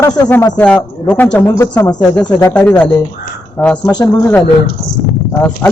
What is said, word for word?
बऱ्याचशा समस्या लोकांच्या मूलभूत समस्या जसे गटारी झाले, स्मशानभूमी झाले,